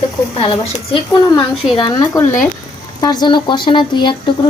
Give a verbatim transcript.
খুব ভালোবাসে। যে কোনো মাংসই রান্না করলে তার জন্য কষে না দুই এক টুকরো